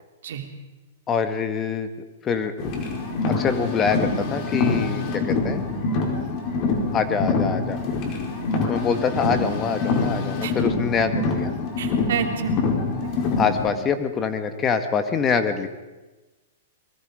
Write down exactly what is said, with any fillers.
जी। और फिर अक्सर वो बुलाया करता था कि क्या कहते हैं, आजा, आजा, आजा। तो मैं बोलता था आ जाऊँगा, आ जाऊँगा, आ जाऊँगा। फिर उसने नया घर लिया। अच्छा। आस-पास ही अपने पुराने घर के आस-पास ही नया घर लिया।